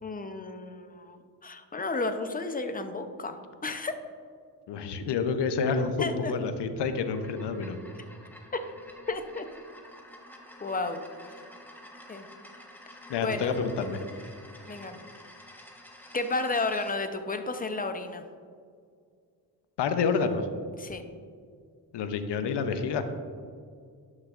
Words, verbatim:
Mm, bueno, los rusos desayunan boca. Bueno, Yo, yo creo que eso es algo un poco racista y que no es verdad, pero Wow. venga, te toca Bueno, preguntarme. venga. ¿Qué par de órganos de tu cuerpo es la orina? Par de órganos, Sí. los riñones y la vejiga.